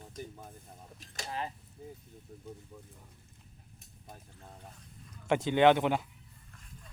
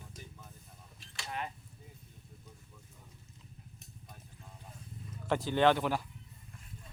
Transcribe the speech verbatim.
ตื่นมาเลยครับใช่นี่คือเป็นบนบนไปจะมาละกระชินแล้วทุกคนนะ